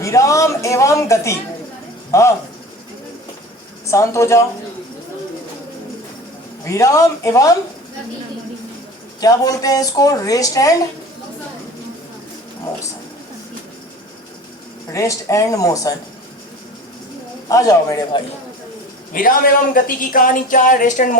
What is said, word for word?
विराम एवं गति। हाँ, शांत हो जाओ। विराम एवं क्या बोलते हैं इसको? Rest and motion. Rest and motion. आ जाओ मेरे भाई। विराम एवं गति की कहानी क्या है? Rest and